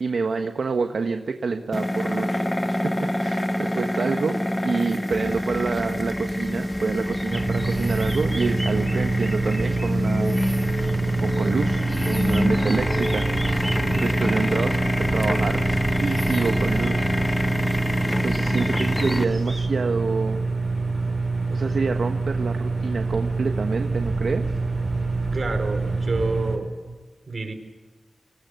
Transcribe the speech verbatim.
y me baño con agua caliente calentada por noche. Después salgo y prendo para la, la cocina, voy a la cocina para cocinar algo y es algo que enciendo también con una o con luz, con una mesa eléctrica. Después de entrar a trabajar y sigo con luz. Entonces siento que sería demasiado, o sea, sería romper la rutina completamente, ¿no crees? Claro, yo diría,